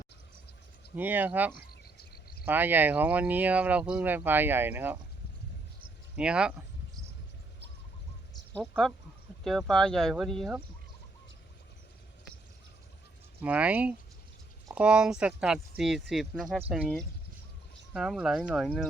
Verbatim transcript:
นี่ครับปลาใหญ่ของวันนี้ครับเราเพิ่งได้ปลาใหญ่นะครับนี่ครับปุ๊บครับเจอปลาใหญ่พอดีครับหมายคลองสกัดสี่สิบนะครับตรงนี้น้ำไหลหน่อยนึง